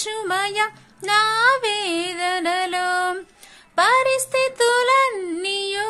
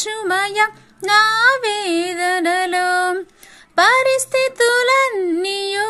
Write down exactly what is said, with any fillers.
చుమయ నా వేదనలో పరిస్థితులన్నీయు